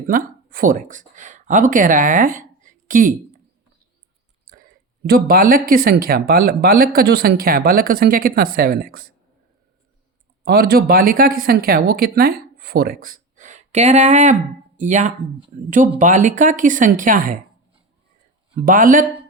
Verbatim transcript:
कितना four x. अब कह रहा है कि जो बालक की संख्या बाल बालक का जो संख्या है, बालक का संख्या कितना सेवन एक्स, और जो बालिका की संख्या है वो कितना है फोर एक्स। कह रहा है या जो बालिका की संख्या है, बालक